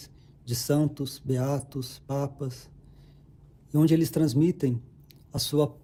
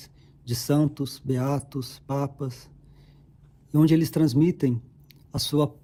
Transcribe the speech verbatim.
de santos, beatos, papas, onde eles transmitem a sua